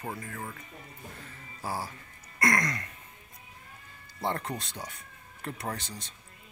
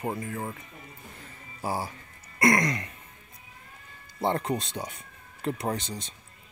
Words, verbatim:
Port, New York. Uh, a lot of cool stuff. Good prices.